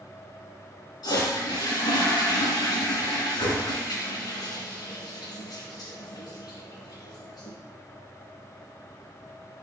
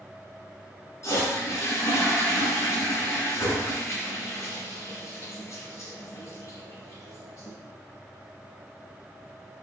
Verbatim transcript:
(no speech)